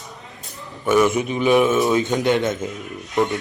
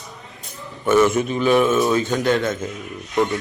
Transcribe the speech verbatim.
ওই ওষুধগুলো ওইখানটায় রাখে কৌটো